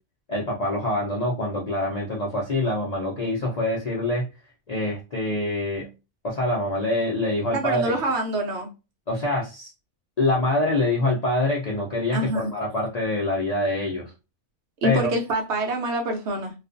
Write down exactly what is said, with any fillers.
El papá los abandonó cuando claramente no fue así. La mamá lo que hizo fue decirle, este, o sea, la mamá le, le dijo al Ah, pero no los padre, abandonó. o sea, s- la madre le dijo al padre que no quería que Ajá. formara parte de la vida de ellos. Y porque Pero el papá era mala persona.